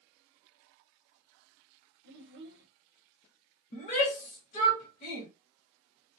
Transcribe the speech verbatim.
Mm-hmm. Mister Pink.